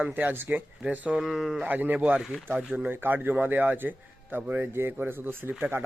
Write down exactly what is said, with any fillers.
আনতে আজকে রেশন আজ নেবো আর কি, তার জন্য কার্ড জমা দেওয়া আছে, তারপরে যে করে শুধু স্লিপটা কাটা